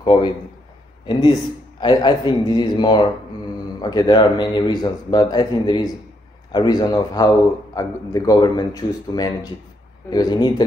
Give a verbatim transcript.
COVID. And this, I, I think this is more, um, okay, there are many reasons, but I think there is a reason of how uh, the government choose to manage it. Mm-hmm. Because in Italy,